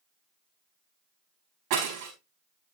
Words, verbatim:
(no speech)